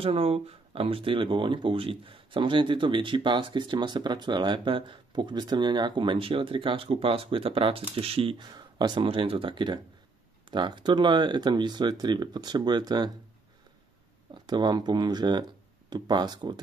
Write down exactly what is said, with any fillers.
a můžete ji libovolně použít. Samozřejmě tyto větší pásky, s těma se pracuje lépe. Pokud byste měli nějakou menší elektrikářskou pásku, je ta práce těžší, ale samozřejmě to taky jde. Tak, tohle je ten výsledek, který vy potřebujete a to vám pomůže tu pásku